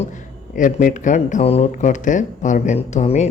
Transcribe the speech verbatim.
Admit card download করতে পারবেন। তো আমি